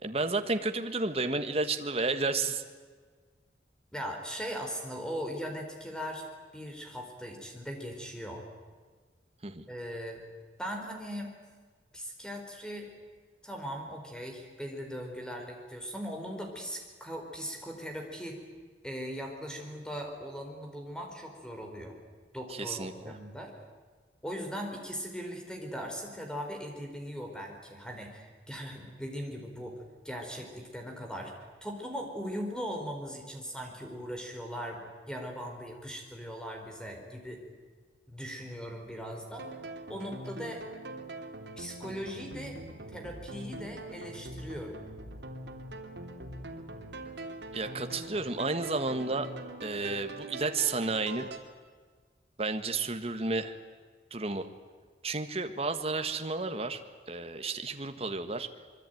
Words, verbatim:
Yani ben zaten kötü bir durumdayım. Hani ilaçlı veya ilaçsız. Ya şey aslında o yan etkiler bir hafta içinde geçiyor. Hı hı. Ee, ben hani psikiyatri tamam okey belli döngülerle gidiyorsun ama onun da psiko, psikoterapi e, yaklaşımında olanını bulmak çok zor oluyor doktorluk Kesinlikle. önünde. O yüzden ikisi birlikte giderse tedavi edebiliyor belki. Hani ger- dediğim gibi bu gerçeklikte ne kadar topluma uyumlu olmamız için sanki uğraşıyorlar, yara bandı yapıştırıyorlar bize gibi düşünüyorum biraz da. O noktada psikolojiyi de terapiyi de eleştiriyorum. Ya katılıyorum. Aynı zamanda eee, bu ilaç sanayinin bence sürdürülme durumu. Çünkü bazı araştırmalar var. Eee işte iki grup alıyorlar.